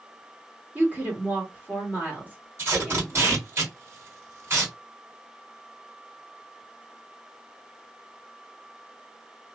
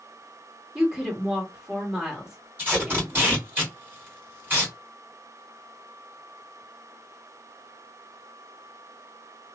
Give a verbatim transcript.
You couldn't walk four miles. Again.